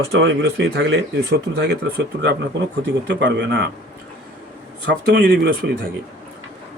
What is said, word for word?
ষষ্ঠভাবে বৃহস্পতি থাকলে যদি শত্রু থাকে তাহলে শত্রুরা আপনার কোনো ক্ষতি করতে পারবে না। সপ্তমে যদি বৃহস্পতি থাকে